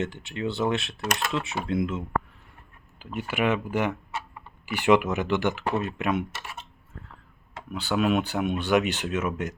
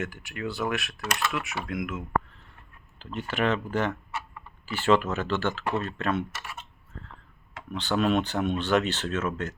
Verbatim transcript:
Чи його залишити ось тут, щоб він дув, тоді треба буде якісь отвори додаткові прямо на самому цьому завісові робити.